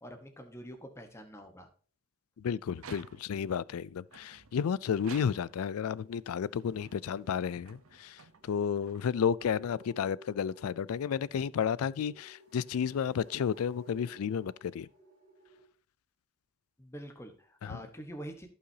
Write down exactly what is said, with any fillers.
और अपनी कमजोरियों को पहचानना होगा। बिल्कुल, बिल्कुल सही बात है एकदम। ये बहुत ज़रूरी हो जाता है, अगर आप अपनी ताकतों को नहीं पहचान पा रहे हैं तो फिर लोग क्या है ना आपकी ताकत का गलत फायदा उठाएंगे। मैंने कहीं पढ़ा था कि जिस चीज़ में आप अच्छे होते हैं वो कभी फ्री में मत करिए। बिल्कुल। हाँ। आ, क्योंकि वही चीज